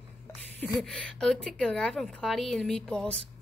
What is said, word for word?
I looked like a guy from Cloudy and Meatballs.